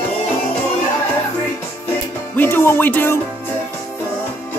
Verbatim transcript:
We do what we do.